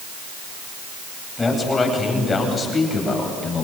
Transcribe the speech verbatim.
That's what I came down to speak about in the